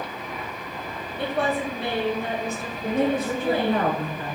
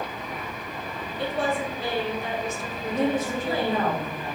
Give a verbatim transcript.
It wasn't May that Mister Clinton was portraying. No.